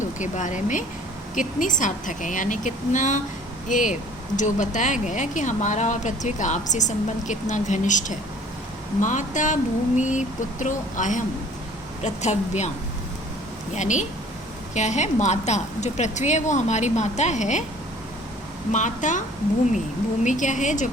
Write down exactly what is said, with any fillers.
बातों के बारे में कितनी सार्थक है, यानी कितना ये जो बताया गया है कि हमारा और पृथ्वी का आपसी संबंध कितना घनिष्ठ है। माता भूमि पुत्रो अयम पृथव्याम, यानी क्या है, माता जो पृथ्वी है वो हमारी माता है। माता भूमि, भूमि क्या है, जो